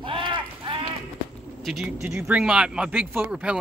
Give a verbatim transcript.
Did you did you bring my, my Bigfoot repellent?